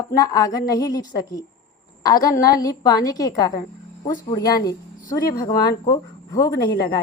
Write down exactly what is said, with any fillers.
अपना आंगन नहीं लीप सकी। आंगन न लीप पाने के कारण उस बुढ़िया ने सूर्य भगवान को भोग नहीं लगाया।